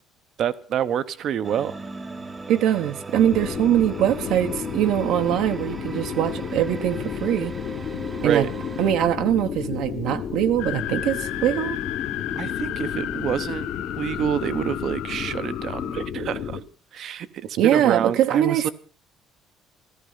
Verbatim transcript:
That that works pretty well. It does. I mean, there's so many websites, you know, online where you can just watch everything for free. And I, Right. I mean, I, I don't know if it's like not legal, but I think it's legal. I think if it wasn't legal, they would have like shut it down by now. It's been Yeah, around. because I I mean, was they like,